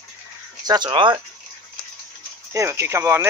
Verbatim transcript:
So that's alright. Yeah, a cucumber on there.